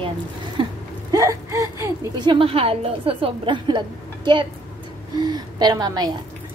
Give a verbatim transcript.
Ayan. Hindi ko siya mahalo sa sobrang lagkit. Pero mamaya.